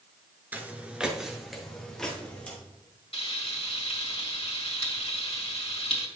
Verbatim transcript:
(no speech)